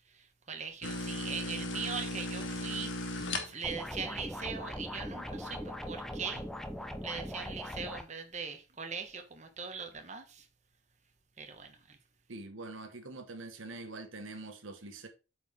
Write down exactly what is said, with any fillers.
colegio, sí, en el mío al que yo fui le decían liceo y yo no, no sé por qué le decían liceo en vez de colegio como todos los demás, pero bueno. Sí, bueno, aquí como te mencioné igual tenemos los liceos